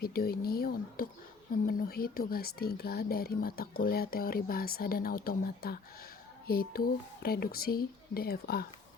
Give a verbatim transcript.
Video ini untuk memenuhi tugas tiga dari mata kuliah teori bahasa dan automata, yaitu reduksi D F A.